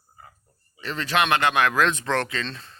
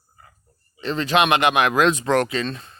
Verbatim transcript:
every time I got my ribs broken,